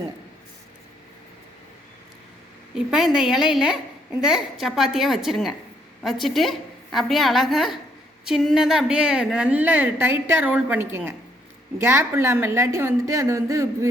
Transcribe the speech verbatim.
இப்போ இந்த இலையில் இந்த சப்பாத்தியை வச்சுருங்க. வச்சுட்டு அப்படியே அழகாக சின்னதாக அப்படியே நல்லா டைட்டாக ரோல் பண்ணிக்கோங்க. கேப் இல்லாமல், இல்லாட்டி வந்துட்டு அது வந்து